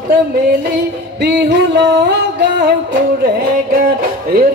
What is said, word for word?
মেলি বিহু লগাও তোৰে গান।